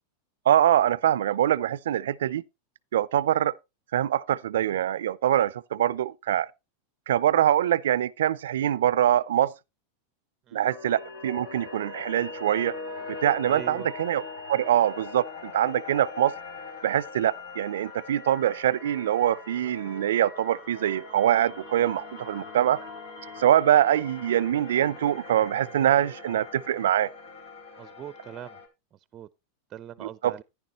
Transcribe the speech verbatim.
آه، آه، أنا فاهمك، أنا باقول لك باحس إن الحتّة دي يُعتبر فاهم أكتر تديُّن، يعني يُعتبر أنا شُفت برضه ك كبرّه هاقول لك يعني كمسيحيين برّه مصر، إمم. باحس لأ، في ممكن يكون انحلال شوية بتاع، إنّما أنت أيوه. عندك هنا يُعتبر آه، بالضبط، أنت عندك هنا في مصر باحس لأ، يعني أنت في طابع شرقي اللي هو فيه اللي هي يُعتبر فيه زي قواعد وقِيَم محطوطة في المجتمع، سواء بقى أيًا مين ديانته، فباحس إنهاش إنها بتفرق معاه. مضبوط كلامك، مضبوط، ده اللي أنا قصدي بالضبط. عليه.